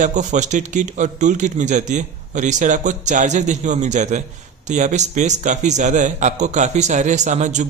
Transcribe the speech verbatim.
आपको first aid kit और tool kit मिल जाती है और इस साइड आपको चार्जर देखने को मिल जाता है। तो यहाँ पे स्पेस काफी ज्यादा है, आपको काफी सारे सामान जो